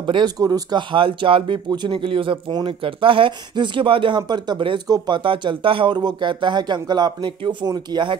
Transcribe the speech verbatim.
तबरेज़ को और उसका हाल चाल भी पूछने के लिए उसे फ़ोन करता है, जिसके बाद यहाँ पर तबरेज़ को पता चलता है और वो कहता है कि अंकल आपने क्यों फ़ोन किया है,